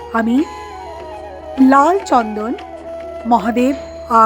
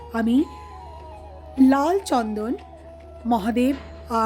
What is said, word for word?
আমি লাল চন্দন মহাদেব